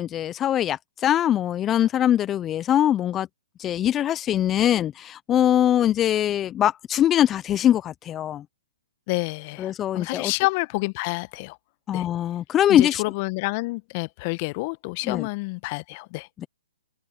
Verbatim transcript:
인제 사회 약자 뭐 이런 사람들을 위해서 뭔가 이제 일을 할 수 있는 어 인제 막 준비는 다 되신 것 같아요. 네. 그래서 어 인제 사실 어떠 시험을 보긴 봐야 돼요. 네. 어 그러면 인제 인제 시 졸업은랑은 예 별개로 또 네. 시험은 봐야 돼요. 네. 네.